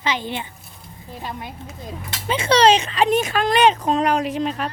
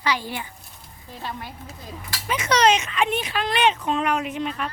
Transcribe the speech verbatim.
ไข่เนี่ยเคยทำไหมไม่เคยไม่เคยอันนี้ครั้งแรกของเราเลยใช่ไหมครับ